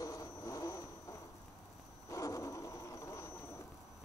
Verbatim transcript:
(no speech)